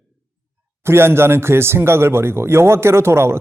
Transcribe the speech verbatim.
불의한 자는 그의 생각을 버리고 여호와께로 돌아오라.